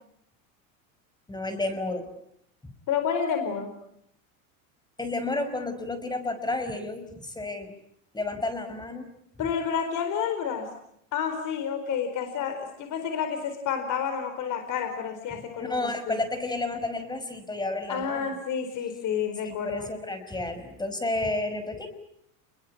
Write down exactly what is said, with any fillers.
No, el de moro. ¿Pero cuál es el de moro? El de moro cuando tú lo tiras para atrás y ellos se levantan las manos. Pero el braquearlo del brazo. Ah, sí, ok. Que hace- yo pensé que era que se espantaba nada más con la cara, pero sí hace con los No, ojos. acuérdate que ellos levantan el bracito y abren la mano. Ah, sí, sí, sí, Sí, por recuerdo. eso braquear. Entonces, repetí.